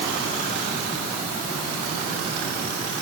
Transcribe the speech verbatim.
(no speech)